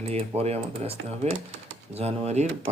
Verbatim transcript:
এরপরে আমাদের আসতে হবে জানুয়ারির